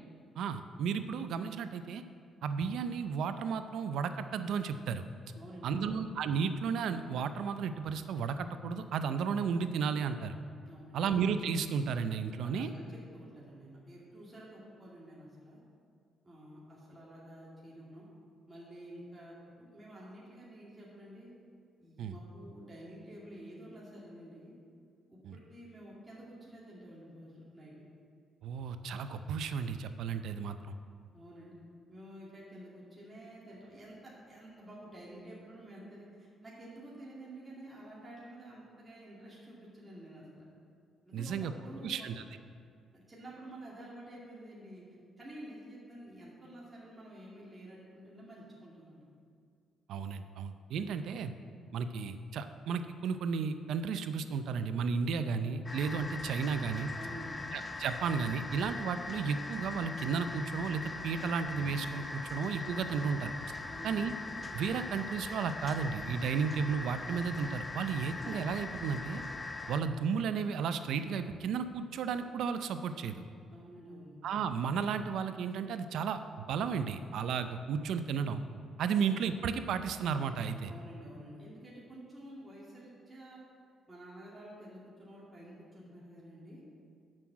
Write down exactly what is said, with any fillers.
ఆ! మీరిప్పుడు గమనించినట్టయితే ఆ బియ్యాన్ని వాటర్ మాత్రం వడకట్టొద్దు అని చెప్తారు. అవునండి. అందులో ఆ నీటిలోనే ఆ వాటర్ మాత్రం ఎట్టి పరిస్థితిలో వడకట్టకూడదు. అది అందులోనే ఉండి తినాలి అంటారు. అవును. అలా మీరు చేయిస్తూ ఉంటారండి ఇంట్లోని? ఖచ్చితంగా చెప్తూ ఉంటానండి నేను. ఎప్ చూసారుగా ఒప్పుకోనండి నేనసల. ఆహ్, అస్సలలాగా చేయనివ్వను. మళ్ళీ ఇంకా ఇప్పుడు మేము అన్నిట్లికన్నా ఏంటి చెప్పనండి, ఈ హ్మ్. మాకు డైనింగ్ టేబుల్ ఏదున్నా సరేనండి, హ్మ్. ఇప్పటికి మేము కింద కూర్చునే తింటామండి భోజనం నైటు. ఓహ్! చాలా గొప్ప విషయం అండి చెప్పాలంటే ఇది మాత్రం. అవునండి. మేము ఇక కింద కూర్చునే తింటాం. ఎంత ఎంత మాకు డైనింగ్ టేబుల్‌లోనే మేమంతది నాకెందుకో తెలీదండి గానీ, అలాంటి ఆటిల మీద అంతగా ఇంట్రెస్ట్ చూపిచ్చనండి నేనసల. ఎందుకంటే నిజంగా ఒకప్పుడు గొప్ప విషయం అండి అది. చిన్నప్పుడు మాకదే అలవాటయిపోయిందండి. కానీ నిజం చెప్తున్నాను ఎంతున్నా సరే మనం ఏమీ లేనట్టుకుంటేనే మంచిగుంటదండి. అవునండి. అవును. ఏంటంటే మనకి చ మనకి కొన్ని కొన్ని కంట్రీస్ చూపిస్తూ ఉంటారండి. మన ఇండియా గాని, లేదు అంటే చైనా గాని, అవునండి. జ జపాన్ గాని ఇలాంటి వాటిలో ఎక్కువగా వాళ్ళు కిందన కూర్చోవడం లేతే పీట లాంటిది వేసుకొని కూర్చోవడం ఎక్కువగా తింటూ ఉంటారు. కానీ అవునండి. వేరే కంట్రీస్‌లో అలా కాదండి. ఈ డైనింగ్ టేబుల్ వాటిల మీదే తింటారు. వాళ్ళు ఏకంగా ఎలాగైపోతుందంటే వాళ్ళ దుమ్ములనేవి అలా స్ట్రెయిట్‌గా అయిపోయి కిందన కూర్చోవడానికి కూడా వాళ్ళకి సపోర్ట్ చేయదు. అవునండి. అవును. ఆ! మనలాంటి వాళ్ళకేంటంటే అది చాలా బలమండి. అలాగ కూర్చొని తినడం. అది మీ ఇంట్లో ఇప్పటికి పాటిస్తున్నారన్నమాట అయితే. అవునండి. అవునండి. ఎందుకంటే కొంచెం వయసు రీత్యా మా నాన్నగారు ఆళ్ళు కింద కూర్చునేవాళ్ళు, పైన కూర్చుంటున్నారు గానండి.